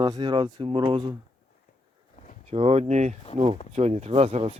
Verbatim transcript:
тринадцять градусів морозу. Сьогодні, ну, сьогодні тринадцять градусів